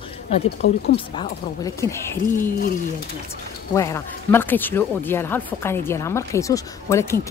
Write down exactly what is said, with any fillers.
غادي يبقاو لكم سبعة اورو، ولكن حريريه البنات واعره. ما لقيتش لو او ديالها الفوقاني ديالها ما لقيتوش، ولكن